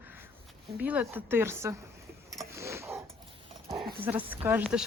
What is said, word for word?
Біле та тирса. Ви зараз скажете, що